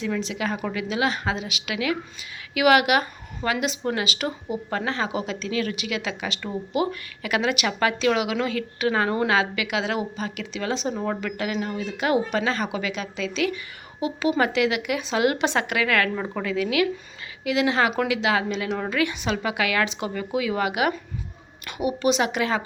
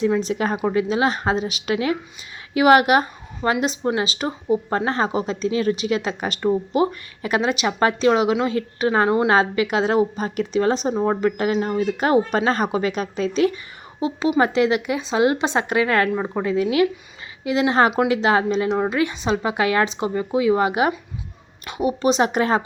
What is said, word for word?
ಹಸಿಮೆಣ್ಸಿಕಾಯಿ ಹಾಕ್ಕೊಂಡಿದ್ನಲ್ಲ ಅದರಷ್ಟೇ. ಇವಾಗ ಒಂದು ಸ್ಪೂನಷ್ಟು ಉಪ್ಪನ್ನು ಹಾಕೋಕತ್ತೀನಿ, ರುಚಿಗೆ ತಕ್ಕಷ್ಟು ಉಪ್ಪು. ಯಾಕಂದರೆ ಚಪಾತಿ ಒಳಗೂ ಹಿಟ್ಟು ನಾವು ನಾದಬೇಕಾದ್ರೆ ಉಪ್ಪು ಹಾಕಿರ್ತೀವಲ್ಲ, ಸೊ ನೋಡಿಬಿಟ್ಟರೆ ನಾವು ಇದಕ್ಕೆ ಉಪ್ಪನ್ನು ಹಾಕೋಬೇಕಾಗ್ತೈತಿ. ಉಪ್ಪು ಮತ್ತು ಇದಕ್ಕೆ ಸ್ವಲ್ಪ ಸಕ್ಕರೆನ ಆ್ಯಡ್ ಮಾಡ್ಕೊಂಡಿದ್ದೀನಿ. ಇದನ್ನು ಹಾಕ್ಕೊಂಡಿದ್ದಾದಮೇಲೆ ನೋಡಿರಿ ಸ್ವಲ್ಪ ಕೈ ಆಡಿಸ್ಕೋಬೇಕು. ಇವಾಗ ಉಪ್ಪು ಸಕ್ಕರೆ ಹಾಕಿ